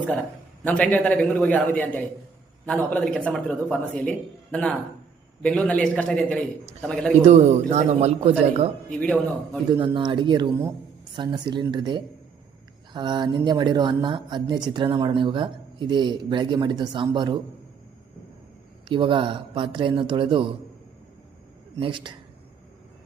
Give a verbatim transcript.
ನಮಸ್ಕಾರ. ನಮ್ಮ ಫ್ರೆಂಡ್ ಹೇಳ್ತಾರೆ ಬೆಂಗಳೂರಿಗೆ ಹೋಗಿ ಆರಾಮಿದೆ ಅಂತೇಳಿ. ನಾನು ಅಪೋಲೋದಲ್ಲಿ ಕೆಲಸ ಮಾಡ್ತಿರೋದು ಫಾರ್ಮಸಿಯಲ್ಲಿ. ನನ್ನ ಬೆಂಗಳೂರಿನಲ್ಲಿ ಎಷ್ಟು ಕಷ್ಟ ಇದೆ ಅಂತೇಳಿ ತಮಗೆಲ್ಲರಿಗೂ ಇದು ನಾನು ಮಲ್ಕೋ ಜಾಗ. ಈ ವಿಡಿಯೋವನ್ನು ಇದು ನನ್ನ ಅಡಿಗೆ ರೂಮು. ಸಣ್ಣ ಸಿಲಿಂಡರ್ ಇದೆ. ನಿನ್ನೆ ಮಾಡಿರೋ ಅನ್ನ, ಅದನ್ನೇ ಚಿತ್ರಾನ್ನ ಮಾಡೋಣ ಇವಾಗ. ಇದೇ ಬೆಳಗ್ಗೆ ಮಾಡಿದ ಸಾಂಬಾರು. ಇವಾಗ ಪಾತ್ರೆಯನ್ನು ತೊಳೆದು ನೆಕ್ಸ್ಟ್